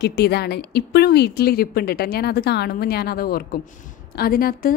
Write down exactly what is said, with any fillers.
കിട്ടിയതാണ്. ഇപ്പോഴും വീട്ടിലിരിപ്പുണ്ട് കേട്ടോ. ഞാനത് കാണുമ്പോൾ ഞാനത് ഓർക്കും. അതിനകത്ത്